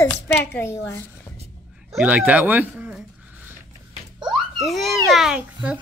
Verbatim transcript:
The sparkly one. You like that one? Uh-huh. This is like